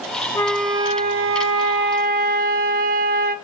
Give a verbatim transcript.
(no speech)